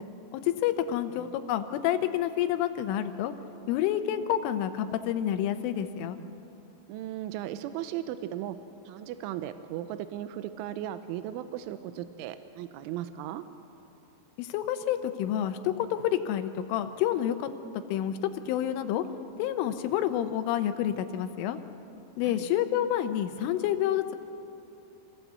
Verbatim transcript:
落ち着いた環境とか具体的なフィードバックがあると、より意見交換が活発になりやすいですよ。うーん、じゃあ忙しい時でも短時間で効果的に振り返りやフィードバックするコツって何かありますか？忙しい時は一言振り返りとか、今日の良かった点を一つ共有など、テーマを絞る方法が役に立ちますよ。で、はい。終了前にさんじゅうびょうずつ